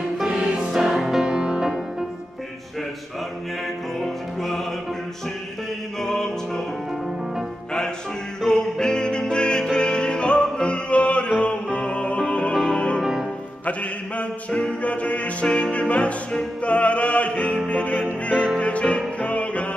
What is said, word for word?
하지만 주가 주신 그 말씀 따라 이 믿음 굳게 지켜가